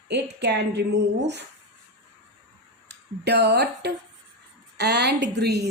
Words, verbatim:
It can remove dirt and grease.